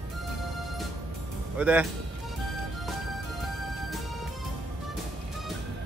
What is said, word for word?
おいで。